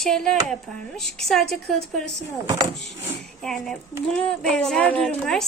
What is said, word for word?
şeyler yaparmış ki sadece kağıt parasını alırmış. Yani bunu benzer durumlar